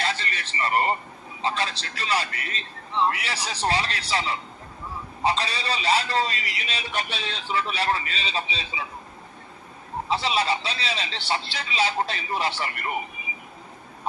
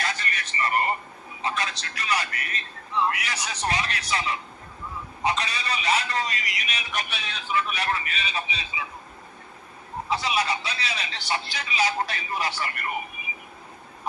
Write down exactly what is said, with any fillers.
Cancel చేసినారో అక్కడ చెట్లు నాటి విఎస్ఎస్ వాళ్ళకి ఇస్తున్నారు. అక్కడ ఏదో ల్యాండ్ ఈయన ఏదో కబ్జా చేస్తున్నట్టు లేకుండా నేనేదో కబ్జా చేస్తున్నట్టు అసలు నాకు అర్థం కాదండి. సబ్జెక్ట్ లేకుండా ఎందుకు రాస్తారు మీరు?